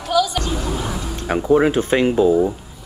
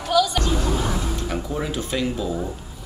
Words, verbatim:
According to Feng Bo,